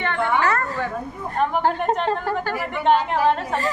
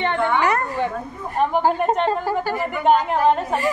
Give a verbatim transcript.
हम अपने चैनल में तुम्हें दिखाएंगे हमारे